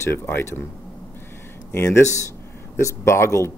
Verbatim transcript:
item. And this this boggled